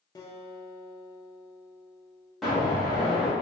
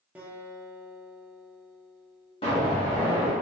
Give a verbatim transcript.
(no speech)